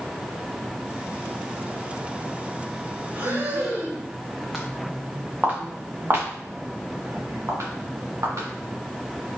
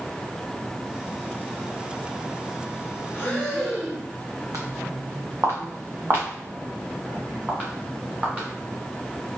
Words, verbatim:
(no speech)